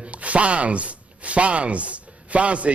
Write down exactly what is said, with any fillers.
fans, fans, fans